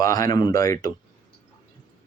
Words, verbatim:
വാഹനമുണ്ടായിട്ടും